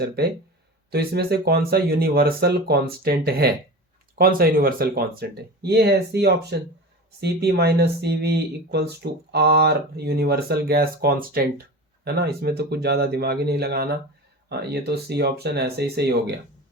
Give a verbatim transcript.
पे, तो इसमें से कौन सा यूनिवर्सल कांस्टेंट है, कौन सा यूनिवर्सल कांस्टेंट है, ये है C option, C P minus C we equals to are universal gas constant, है ना। इसमें तो कुछ ज्यादा दिमाग ही नहीं लगाना, हाँ ये तो सी ऑप्शन ऐसे ही सही हो गया।